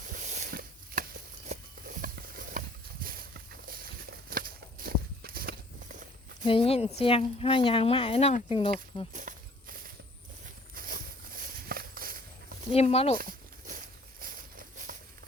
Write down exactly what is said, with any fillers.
ได้ยินเสียงห้ายางไม้เนาะจึงลุกยิ้มมาลูก